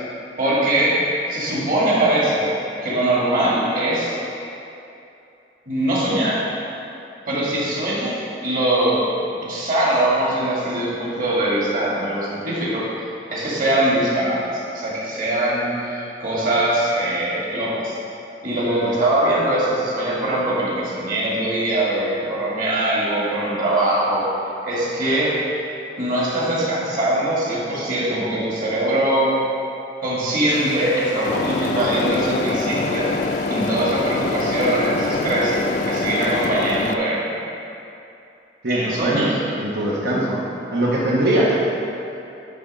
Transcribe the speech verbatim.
Porque se supone, parece, que lo normal es no soñar, pero si sueñas, lo sano, vamos a decirlo así, desde el punto de vista neurocientífico, es que sean disparates, o sea, que sean cosas eh, locas. Y lo que, lo que estaba viendo es que si sueñas, por ejemplo, que lo que soñé el otro día de, de robarme algo con el trabajo, es que no estás descansando cien por ciento porque tu cerebro consciente está un poquito invadido de suficiencia y todas esas preocupaciones, ese estrés te siguen acompañando en, en los sueños y en tu descanso, en lo que tendría que